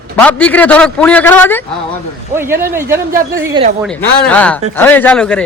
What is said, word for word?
બાપ દીકરે થોડોક પુણ્ય કરવા દે. હા વાંધો નહીં. ઓય જન્મ જન્મજાત નથી કર્યા પુણ્ય. ના ના હવે ચાલુ કરે.